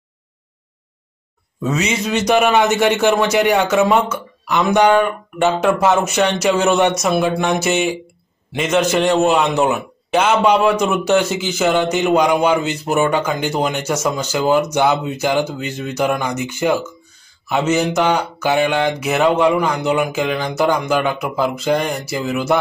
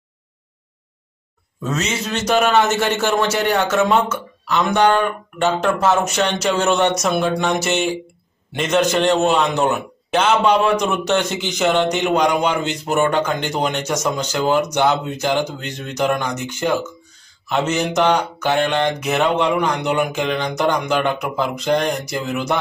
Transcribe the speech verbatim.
वीज वितरण अधिकारी कर्मचारी आक्रमक, आमदार डॉक्टर फारुख शाहच्या विरोधात संघटनांचे निदर्शने व आंदोलन। याबाबत वृत्त असे की शहरातील वारंवार वीज पुरवठा खंडित होण्याच्या समस्येवर जाब विचारत वीज वितरण अधीक्षक अभियंता कार्यालयात घेराव घालून आंदोलन केल्यानंतर आमदार डॉक्टर फारुख शाह यांच्या विरोधात